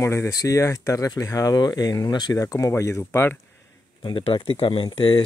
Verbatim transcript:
Como les decía, está reflejado en una ciudad como Valledupar, donde prácticamente es